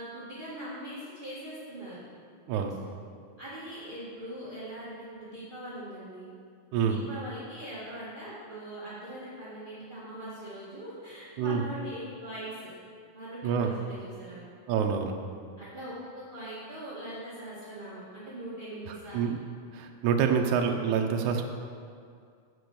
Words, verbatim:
గుడ్డిగా నమ్మేసి చేసేస్తున్నారు. అవును. అది ఇప్పుడు ఎలా అంటే ఇప్పుడు దీపావళి ఉందండి. హ్మ్. దీపావళికి ఎవరో అంట ఇప్పుడు అర్ధరాత్రి పన్నెండుకి అమావాస్య రోజు హ్మ్. నూట ఎనిమిది ఎనిమిది కాయిన్స్ నూట ఎనిమిది ఆ! కాయిన్స్ ఉంటాయి చూసారా? అవునవును. అట్లా ఒక్కొక్క కాయిన్‌తో లలిత సహస్రనామం అంటే నూట ఎనిమిది హ్మ్. సార్లు. నూట ఎనిమిది సార్లు లలిత సహస్ర